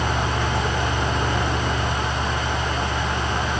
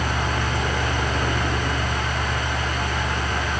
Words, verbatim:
(no speech)